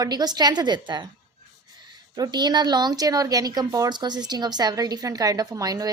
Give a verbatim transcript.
Body को strength देता है। Protein are long chain organic compounds consisting of several different kind of amino